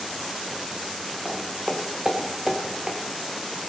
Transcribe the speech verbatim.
(no speech)